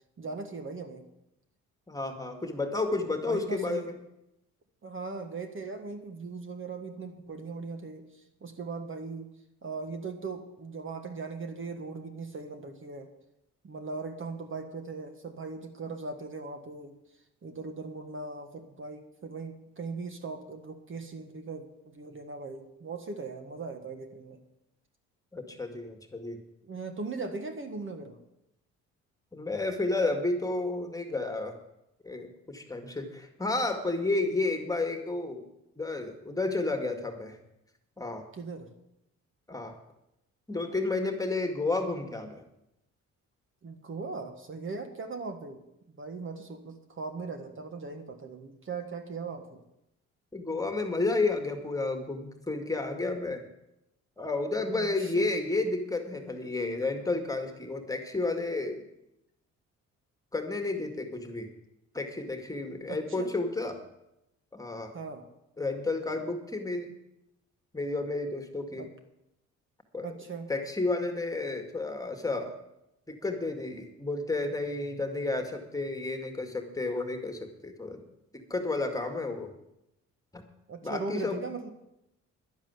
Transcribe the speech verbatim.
जाना चाहिए भाई हमें। हाँ हाँ, कुछ बताओ कुछ बताओ भाई इसके बस बारे में। हाँ गए थे यार, वहीं पे व्यूज वगैरह भी इतने बढ़िया बढ़िया थे। उसके बाद भाई आ, ये तो एक तो जब वहां तक जाने के लिए रोड भी इतनी सही बन रखी है। मतलब और एक तो हम तो बाइक पे थे, सब भाई जो कर्व्स आते थे वहां पे, इधर उधर मुड़ना, फिर बाइक, फिर वहीं कहीं भी स्टॉप रुक के सीनरी का व्यू लेना, भाई बहुत सही था यार, मजा आया था देखने में। अच्छा जी, अच्छा जी। अ, तुम नहीं जाते क्या कहीं घूमने वगैरह? मैं फिलहाल अभी तो नहीं गया, ए, कुछ टाइम से। हाँ, पर ये ये एक बार एक वो उधर उधर चला गया था मैं। हाँ किधर? हाँ, दो तीन महीने पहले गोवा घूम के आ गया। गोवा सही है यार, क्या था वहां पे? भाई मैं तो सुपर ख्वाब में रह जाता, मैं तो जा ही नहीं पाता कभी। क्या क्या किया वहां पे? गोवा में मजा ही आ गया, पूरा घूम फिर के आ गया मैं। आ, उधर पर ये ये दिक्कत है खाली, ये रेंटल कार्स की, वो टैक्सी वाले करने नहीं देते कुछ भी। टैक्सी टैक्सी अच्छा। एयरपोर्ट से उतरा, आ, हाँ। रेंटल कार बुक थी मेरी मेरी और मेरे दोस्तों की। अ- पर अच्छा। टैक्सी वाले ने थोड़ा सा दिक्कत दे दी। बोलते हैं नहीं इधर नहीं आ सकते, ये नहीं कर सकते, वो नहीं कर सकते, थोड़ा दिक्कत वाला काम है वो। अच्छा रोक बाकी लेते सब। क्या मतलब?